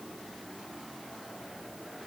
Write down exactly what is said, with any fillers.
(no speech)